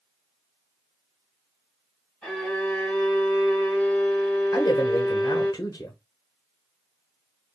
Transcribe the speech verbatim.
I live in Lincoln now, too, Jill.